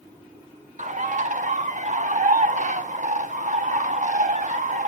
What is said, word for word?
(no speech)